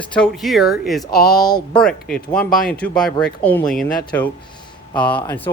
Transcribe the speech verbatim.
This tote here is all brick. It's one by and two by brick only in that tote. Uh, and so